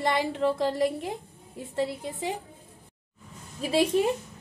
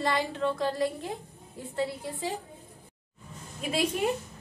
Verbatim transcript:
Line draw कर लेंगे इस तरीके से। ये देखिए